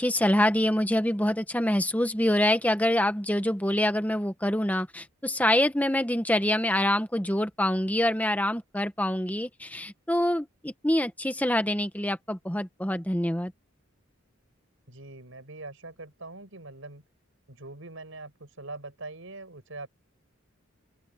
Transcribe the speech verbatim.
अच्छी सलाह दी है, मुझे अभी बहुत अच्छा महसूस भी हो रहा है कि अगर आप जो-जो बोले अगर मैं वो करूँ ना, तो शायद मैं मैं दिनचर्या में आराम को जोड़ पाऊँगी और मैं आराम कर पाऊँगी। तो इतनी अच्छी सलाह देने के लिए आपका बहुत-बहुत धन्यवाद। जी, मैं भी आशा करता हूँ कि मतलब जो भी मैंने आपको सलाह बताई है, उसे आप